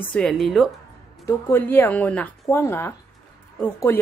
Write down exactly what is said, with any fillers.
so ya lelo tokolia yango na kwanga okolia